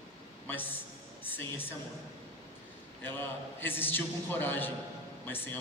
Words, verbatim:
mas sem esse amor. Ela resistiu com coragem, mas sem amor.